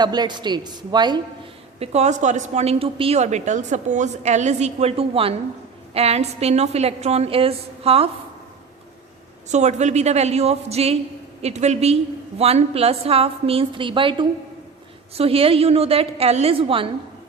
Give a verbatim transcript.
doublet states. Why? Because corresponding to p orbital, suppose L is equal to one and spin of electron is half. So what will be the value of J? It will be one plus half means three by two. So here you know that L is one